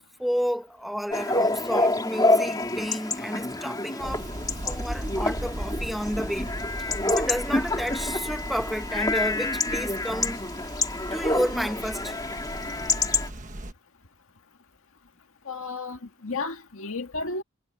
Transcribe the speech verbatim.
fog all around, soft music playing, and stopping off for hot coffee on the way. So does not that should perfect and uh, which please come to your mind first? Uh, yeah, Yercaud